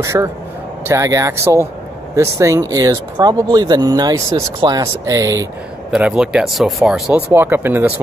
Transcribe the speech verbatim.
tag axle. This thing is probably the nicest Class A that I've looked at so far. So let's walk up into this one.